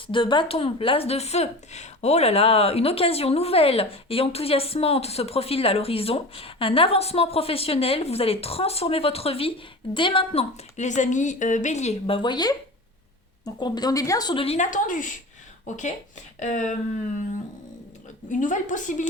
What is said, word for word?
de bâton, l'as de feu. Oh là là, une occasion nouvelle et enthousiasmante se profile à l'horizon. Un avancement professionnel, vous allez transformer votre vie dès maintenant. Les amis euh, béliers, bah voyez, donc on, on est bien sur de l'inattendu. Ok, euh, une nouvelle possibilité.